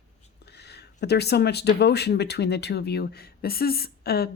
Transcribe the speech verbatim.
But there's so much devotion between the two of you. This is a